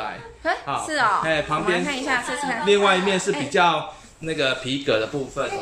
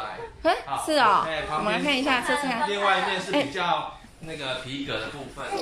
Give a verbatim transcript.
哎，是哦，我们来看一下，试试看。另外一面是比较那个皮革的部分。